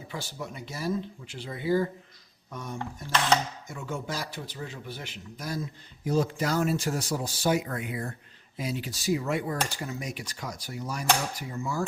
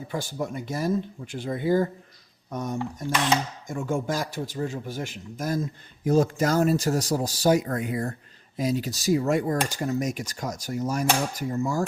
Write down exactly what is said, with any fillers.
you press the button again, which is right here, um, and then it'll go back to its original position. Then you look down into this little sight right here, and you can see right where it's going to make its cut. So you line that up to your mark,